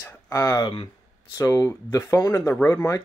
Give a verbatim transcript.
Um, so the phone and the Rode mic,